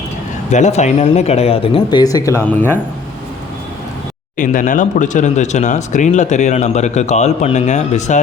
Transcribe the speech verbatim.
விலை ஃபைனல்னு கிடையாதுங்க, பேசிக்கலாமுங்க. இந்த நிலம் பிடிச்சிருந்துச்சுன்னா ஸ்க்ரீனில் தெரிகிற நம்பருக்கு கால் பண்ணுங்கள். விசாரி